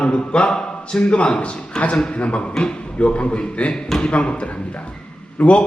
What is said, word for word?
방법과 점검하는 것이 가장 편한 방법이 이 방법이기 때문에 이 방법들을 합니다. 그리고